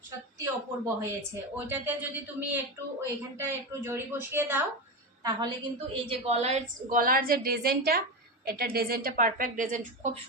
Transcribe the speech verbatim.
সত্যি অপূর্ব হয়েছে। ওইটাতে যদি তুমি একটু ওইখানটায় একটু জড়ি বসিয়ে দাও তাহলে কিন্তু এই যে গলার গলার যে ডিজাইনটা, এটা ডিজাইনটা পারফেক্ট ডিজাইন, খুব